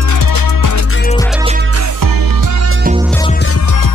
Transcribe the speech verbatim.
(no speech)